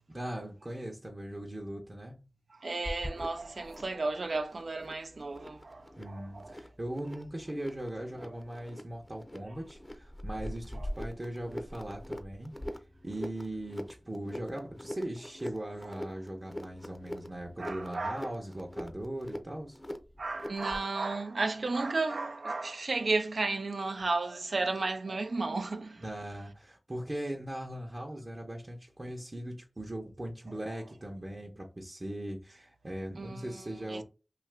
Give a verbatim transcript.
Ah, conheço também o jogo de luta, né? É, nossa, isso é muito legal. Eu jogava quando eu era mais nova. Hum, eu nunca cheguei a jogar, eu jogava mais Mortal Kombat, mas o Street Fighter eu já ouvi falar também. E, tipo, jogava. Você chegou a, a jogar mais ou menos na época do Lan House, locador e tal? Não, acho que eu nunca cheguei a ficar indo em Lan House. Isso era mais meu irmão. Na, porque na Lan House era bastante conhecido, tipo, o jogo Point Black também, pra P C. É, eu não sei se você Hum, já.